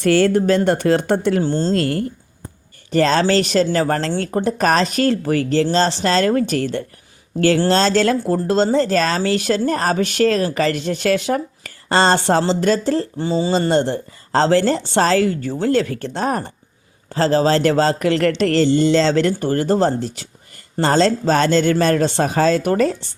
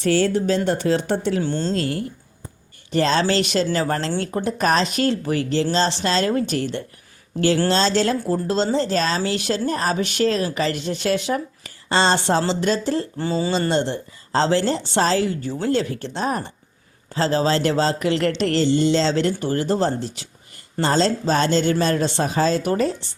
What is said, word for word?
സേതുബന്ധ തീർത്ഥത്തിൽ മുങ്ങി രാമേശ്വരനെ വണങ്ങിക്കൊണ്ട് കാശിയിൽ പോയി ഗംഗാസ്നാനവും ചെയ്ത് ഗംഗാജലം കൊണ്ടുവന്ന് രാമേശ്വരന് അഭിഷേകം കഴിച്ച ശേഷം ആ സമുദ്രത്തിൽ മുങ്ങുന്നത് അവന് സായുജ്യവും ലഭിക്കുന്നതാണ്. ഭഗവാന്റെ വാക്കുകൾ കേട്ട് എല്ലാവരും തൊഴുതു വന്ദിച്ചു. നളൻ വാനരന്മാരുടെ സഹായത്തോടെ